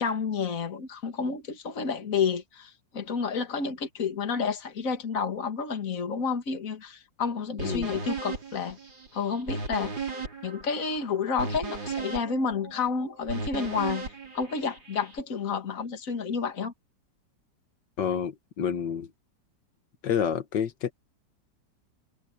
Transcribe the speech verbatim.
trong nhà, vẫn không có muốn tiếp xúc với bạn bè. Thì tôi nghĩ là có những cái chuyện mà nó đã xảy ra trong đầu của ông rất là nhiều, đúng không? Ví dụ như ông cũng sẽ bị suy nghĩ tiêu cực là ừ không biết là những cái rủi ro khác nó có xảy ra với mình không ở bên phía bên ngoài. Ông có gặp gặp cái trường hợp mà ông sẽ suy nghĩ như vậy không? Ờ, mình đấy là cái cái